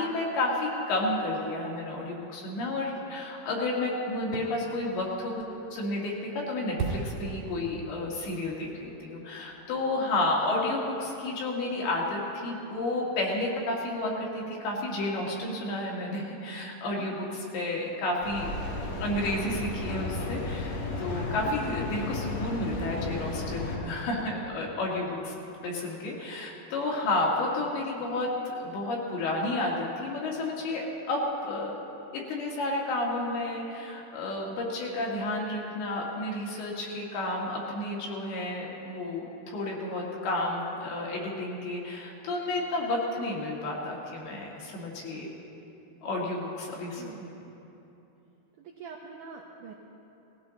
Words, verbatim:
मैं काफ़ी कम कर दिया है मैंने ऑडियो बुक सुनना और अगर मैं म मेरे पास कोई वक़्त हो सुनने-देखने का तो मैं नेटफ्लिक्स पे ही कोई अ, सीरियल देख लेती हूँ। तो हाँ, ऑडियो बुक्स की जो मेरी आदत थी वो पहले काफ़ी हुआ करती थी, काफ़ी जेन ऑस्टन सुना है मैंने ऑडियो बुक्स पे, काफ़ी अंग्रेज़ी सीखी है उससे, तो काफ़ी दिल को सुकून मिलता है जेन ऑस्टन अ, ऑडियो बुक्स पे सुन के। तो हाँ, वो तो मेरी बहुत बहुत पुरानी आदत थी मगर समझिए अब इतने सारे कामों में अ, बच्चे का ध्यान रखना, अपने रिसर्च के काम, अपने जो हैं वो थोड़े बहुत काम अ, एडिटिंग के, तो उनमें इतना वक़्त नहीं मिल पाता कि मैं समझिए ऑडियो बुक्स अभी सुनूँ। तो देखिए आपने ना